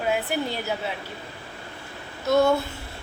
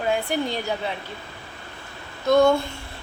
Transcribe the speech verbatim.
ওরা এসে নিয়ে যাবে আর কি। তো